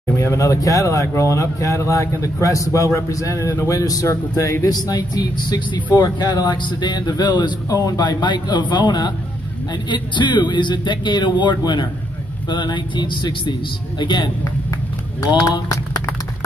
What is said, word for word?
And we have another Cadillac rolling up. Cadillac and the crest well represented in the winner's circle today. This nineteen sixty-four Cadillac Sedan DeVille is owned by Mike Avona, and it too is a Decade Award winner for the nineteen sixties. Again, long